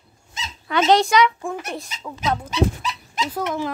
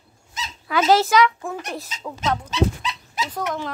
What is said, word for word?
Ha guys, ah, kunti ug pabuti. Uso ang